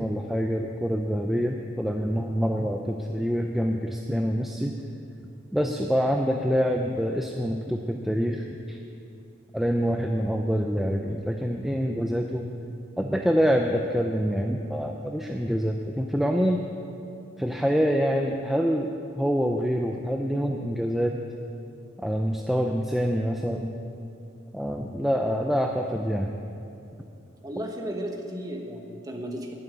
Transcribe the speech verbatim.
ولا حاجة الكرة الذهبية، طلع منهم مرة توب ثري وقف جنب كريستيانو وميسي بس، وبقى عندك لاعب اسمه مكتوب في التاريخ على إنه واحد من أفضل اللاعبين، لكن إيه إنجازاته؟ حتى كلاعب بتكلم يعني ملوش إنجازات. لكن في العموم في الحياة يعني هل هو وغيره هل ليهم إنجازات على المستوى الإنساني مثلا؟ آه لا لا أعتقد يعني. والله في مجالات كتير يعني انت لما تتكلم